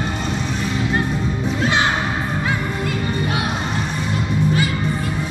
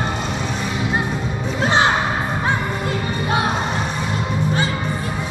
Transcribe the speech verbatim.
(no speech)